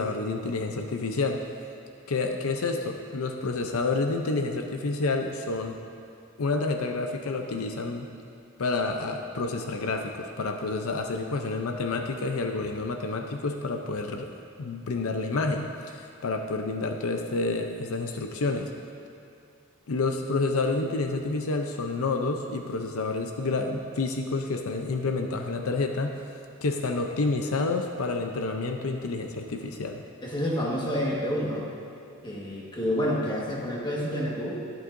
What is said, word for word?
de inteligencia artificial. ¿Qué, ¿Qué es esto? Los procesadores de inteligencia artificial son una tarjeta gráfica, la utilizan para procesar gráficos, para procesar, hacer ecuaciones matemáticas y algoritmos matemáticos para poder brindar la imagen, para poder brindar todas este, estas instrucciones. Los procesadores de inteligencia artificial son nodos y procesadores físicos que están implementados en la tarjeta, que están optimizados para el entrenamiento de inteligencia artificial. Ese es el famoso N P U, ¿no? Eh, que bueno, que hace, por ejemplo, el N P U